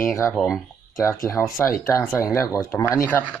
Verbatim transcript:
นี่ครับผมจากที่เราใส่ก้างใส่แล้วก็ประมาณนี้ครับ